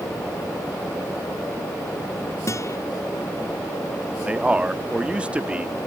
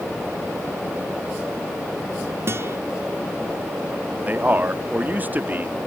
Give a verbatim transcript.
They are, or used to be,